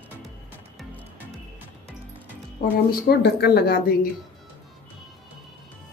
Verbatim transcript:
और हम इसको ढक्कन लगा देंगे।